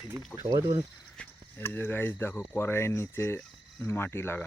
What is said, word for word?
সবাই তো এই যে গাইস দেখো কড়াইয়ের নিচে মাটি লাগা